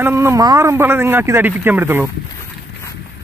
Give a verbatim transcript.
ഞാനൊന്ന് മാറുമ്പോഴേ നിങ്ങൾക്ക് ഇത് അടിപ്പിക്കാൻ പറ്റത്തുള്ളൂ.